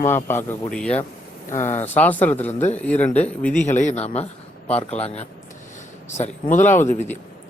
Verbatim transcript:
பார்க்கக்கூடிய சாஸ்திரத்திலிருந்து இரண்டு விதிகளை நாம் பார்க்கலாங்க. சரி, முதலாவது விதி,